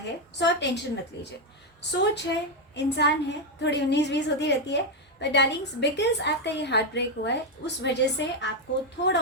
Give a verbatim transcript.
है, सो आप टेंशन मत लीजिए। सोच है, इंसान है, थोड़ी उन्नीस बीस होती रहती है, पर डार्लिंग्स बिकॉज आपका ये हार्ट ब्रेक हुआ है उस वजह से आपको थोड़ा